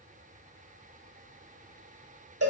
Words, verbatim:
(no speech)